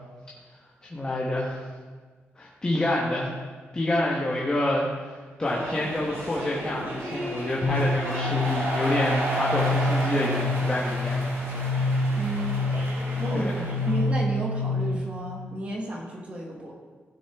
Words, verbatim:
什么来着？毕赣的，毕赣有一个短片叫做《破碎天马之心》，我觉得拍的很有诗意，有点马可夫斯基的影子在里面。嗯，你那你有考虑说你也想去做一个博